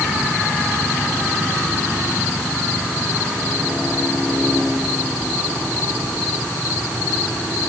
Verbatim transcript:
(no speech)